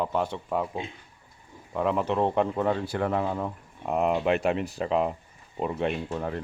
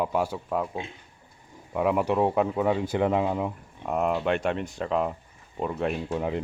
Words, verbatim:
Papasok pa ako para maturukan ko na rin sila ng ano, uh, vitamins, saka purgahin ko na rin.